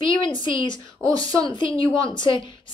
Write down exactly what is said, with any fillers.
experiences or something you want to